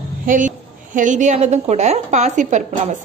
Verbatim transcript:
ஹெல் ஹெல்தியானதும் கூட பாசிப்பருப்பு நம்ம